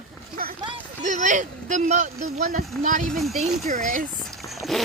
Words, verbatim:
The, the, the one that's not even dangerous.